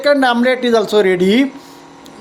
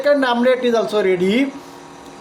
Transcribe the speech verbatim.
second omelette is also ready.